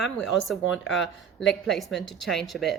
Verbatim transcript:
We also want our leg placement to change a bit.